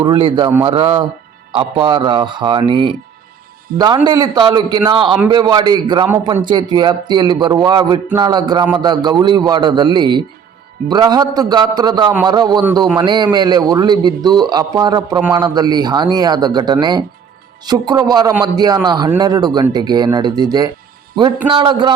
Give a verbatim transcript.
ಉರುಳಿದ ಮರ, ಅಪಾರ ಹಾನಿ. ದಾಂಡೇಲಿ ತಾಲೂಕಿನ ಅಂಬೇವಾಡಿ ಗ್ರಾಮ ಪಂಚಾಯತ್ ವ್ಯಾಪ್ತಿಯಲ್ಲಿ ಬರುವ ವಿಟ್ನಾಳ ಗ್ರಾಮದ ಗೌಳಿವಾಡದಲ್ಲಿ ಬೃಹತ್ ಗಾತ್ರದ ಮರವೊಂದು ಮನೆಯ ಮೇಲೆ ಉರುಳಿ ಬಿದ್ದು ಅಪಾರ ಪ್ರಮಾಣದಲ್ಲಿ ಹಾನಿಯಾದ ಘಟನೆ ಶುಕ್ರವಾರ ಮಧ್ಯಾಹ್ನ ಹನ್ನೆರಡು ಗಂಟೆಗೆ ನಡೆದಿದೆ. ವಿಟ್ನಾಳ ಗ್ರಾಮ